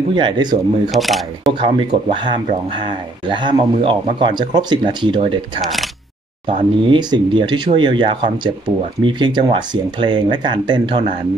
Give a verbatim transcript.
ผู้ใหญ่ได้สวมมือเข้าไปพวกเขามีกฎว่าห้ามร้องไห้และห้ามเอามือออกมาก่อนจะครบสิบนาทีโดยเด็ดขาดตอนนี้สิ่งเดียวที่ช่วยเยียวยาความเจ็บปวดมีเพียงจังหวะเสียงเพลงและการเต้นเท่านั้น